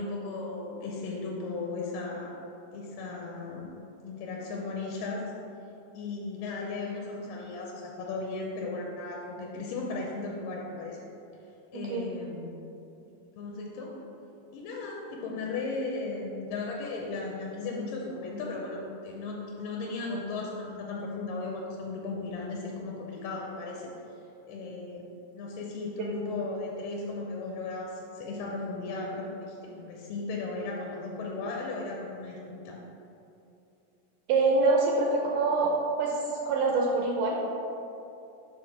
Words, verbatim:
un poco ese grupo, esa, esa interacción con ellas. Y nada, el día de hoy no somos amigas, o sea, está todo bien, pero bueno, nada, como que crecimos para distintos lugares, me parece. Ok. Eh, ¿Cómo es esto? Y nada, tipo, me re. La verdad que la, la quise mucho en su momento, pero bueno, te- no, no tenía con todas una amistad tan profunda. Obvio, cuando son grupos muy grandes es como complicado, me parece. Eh, no sé si tu grupo de tres, como que vos lograbas esa profundidad, creo que me dijiste como que sí, pero ¿era con las dos por igual o era como una distinta? Eh, no, siempre fue como, pues, con las dos por igual.